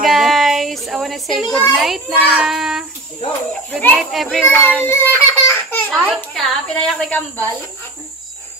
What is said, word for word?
Guys, I want to say good night na. Good night everyone. Ay, ka, pinayak ni Kambal.